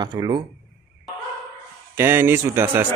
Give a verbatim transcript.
dulu. Oke, ini sudah saya